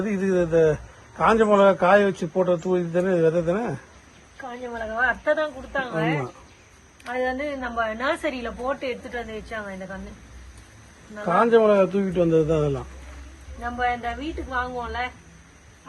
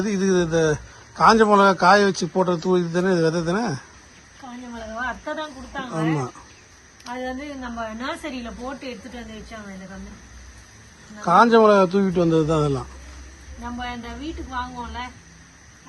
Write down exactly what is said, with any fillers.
இது இந்த காஞ்ச மிளகா காய வச்சு போட்ட தூள் தானே, இது விதை தானே? காஞ்ச மிளகா அத்தை தான் கொடுத்தாங்க. ஆமா, அது வந்து நம்ம நர்சரியில போட்டு எடுத்துட்டு வந்து வச்சாங்க. இந்த கண்ணு காஞ்ச மிளகா தூக்கிட்டு வந்தது தான் அதெல்லாம். நம்ம இந்த வீட்டுக்கு வாங்குவோம்ல,